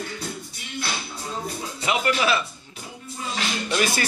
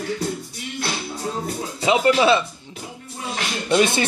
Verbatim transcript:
Help him up. Let me see.